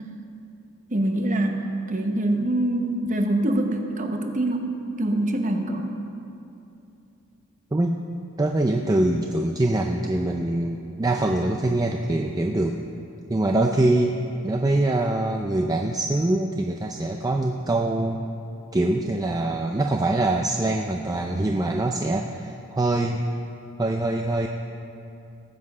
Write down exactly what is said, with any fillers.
Thì mình nghĩ là cái, cái về vốn từ vựng ấy, cậu có tự tin không? Từ vựng chuyên ngành của cậu. Đúng không? Đối với những từ vựng chuyên ngành thì mình đa phần là có thể nghe được, hiểu, hiểu được. Nhưng mà đôi khi đối với ờ, người bản xứ thì người ta sẽ có những câu kiểu như là nó không phải là slang hoàn toàn, nhưng mà nó sẽ hơi hơi hơi hơi